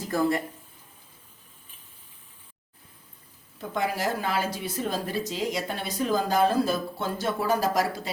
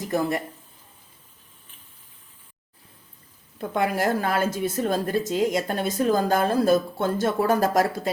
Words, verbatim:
வச்சுக்கோங்க. இப்போ பாருங்கள், நாலஞ்சு விசில் வந்துருச்சு. எத்தனை விசில் வந்தாலும் இந்த கொஞ்சம் கூட அந்த பருப்பு